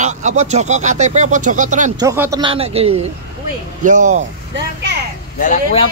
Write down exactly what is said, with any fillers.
Apa Joko K T P apa Joko tenan? Joko tenan nek iki. Kuwi. Yo. Lah kek. Lah kuwi